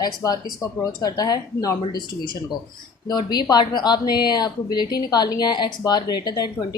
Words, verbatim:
X बार किसको approach करता है, नॉर्मल डिस्ट्रीब्यूशन को। नोट बी पार्ट में आपने प्रोबेबिलिटी निकालनी है एक्स बार ग्रेटर दैन ट्वेंटी